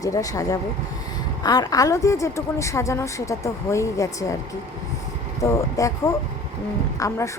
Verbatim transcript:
যেটা সাজাবো। আর আলো দিয়ে যেটুকুনি সাজানো সেটা তো হয়েই গেছে আর কি। তো দেখো আমরা